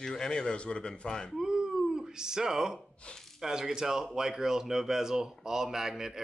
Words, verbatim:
Any of those would have been fine. Woo! So, as we can tell, white grill, no bezel, all magnet.